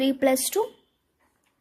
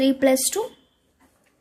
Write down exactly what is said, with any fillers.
three plus two,